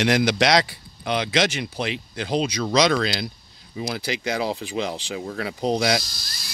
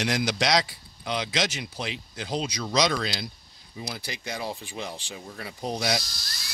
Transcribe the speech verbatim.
And then the back uh, gudgeon plate that holds your rudder in, we want to take that off as well. So we're going to pull that